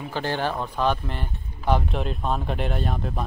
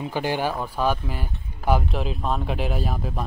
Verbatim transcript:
उनका डेरा और साथ में अब और इरफान का डेरा यहाँ पे